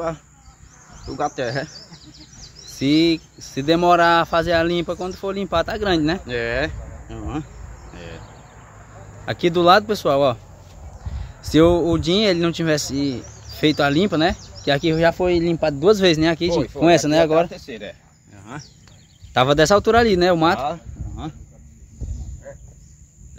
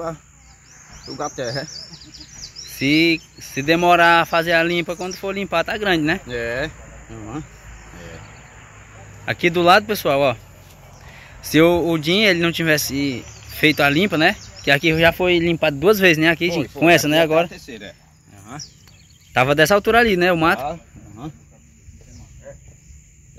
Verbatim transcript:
Sugar a terra. Se, se demorar a fazer a limpa, quando for limpar, tá grande, né? É. Uhum. É. Aqui do lado, pessoal, ó. Se o, o Jim, ele não tivesse feito a limpa, né? Que aqui já foi limpado duas vezes, né? Aqui, foi, foi, com essa, né? Agora. Terceira, é. Uhum. Tava dessa altura ali, né? O mato. Ah.